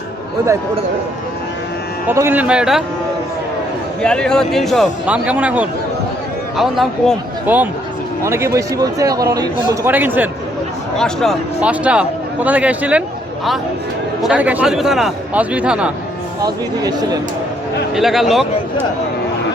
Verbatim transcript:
কত কিনলেন ভাই এটা? বিয়াল্লিশ হাজার তিনশো। দাম কেমন এখন? এখন দাম কম কম অনেকে বেশি বলছে, আবার অনেকে কম বলছে। কটা কিনছেন? পাঁচটা। পাঁচটা। কোথা থেকে এসেছিলেন? কোথা থেকে? পাঁচবি থানা। পাঁচবি থানা পাঁচবি থেকে এসেছিলেন এলাকার লোক।